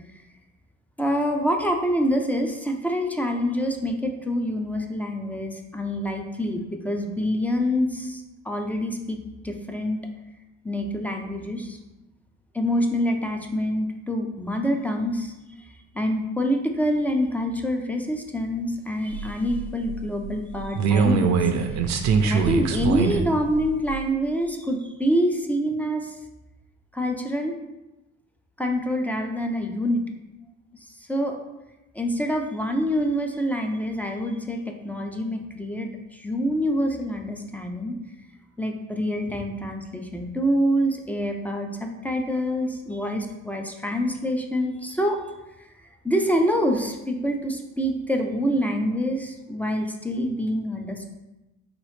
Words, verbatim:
Uh, what happened in this is several challenges make a true universal language unlikely because billions already speak different native languages, emotional attachment to mother tongues, and political and cultural resistance and unequal global power The only way dynamics. to I instinctually think explain any it. dominant language could be seen as cultural control rather than a unity. So instead of one universal language, I would say technology may create universal understanding like real time translation tools, A I powered subtitles, voice to voice translation. So this allows people to speak their own language while still being understood.